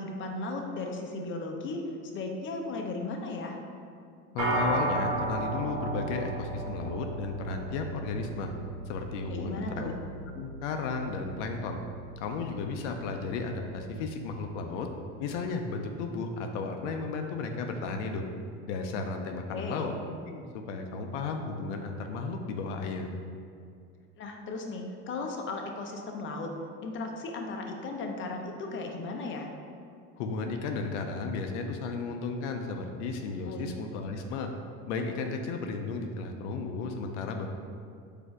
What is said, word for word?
Kehidupan laut dari sisi biologi sebaiknya mulai dari mana ya? Langkah awalnya, kenali dulu berbagai ekosistem laut dan peran tiap organisme, seperti Kayak hubungan gimana antara tuh? ikan, karang, dan plankton. Kamu juga bisa pelajari adaptasi fisik makhluk laut, misalnya bentuk tubuh atau warna yang membantu mereka bertahan hidup. Dasar rantai makanan laut Oke. penting supaya kamu paham hubungan antar makhluk di bawah air. Nah, terus nih, kalau soal ekosistem laut, interaksi antara ikan dan karang itu kayak gimana ya? Hubungan ikan dan karang biasanya itu saling menguntungkan seperti simbiosis Oh, mutualisme. Baik ikan kecil berlindung di celah terumbu, sementara